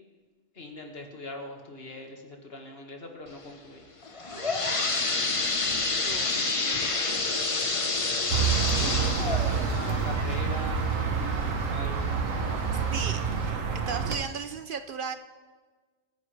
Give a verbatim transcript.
E intenté estudiar o estudié licenciatura en lengua inglesa, pero no concluí. Sí, estaba estudiando licenciatura